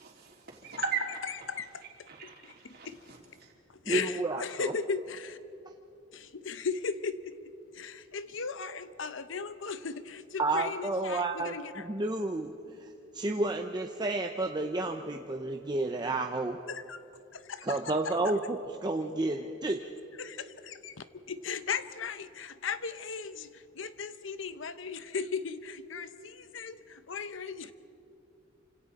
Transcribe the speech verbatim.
You will. If you are uh, available to pray in the chat, we're gonna get her. Knew she wasn't just saying for the young people to get it. I hope, cause those old folks gonna get it too. That's right. Every age, get this C D, whether you're seasoned or you're